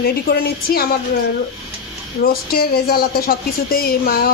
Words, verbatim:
Ready করে নিচ্ছি। আমার রোস্টের রেজালাতে সব কিছুতেই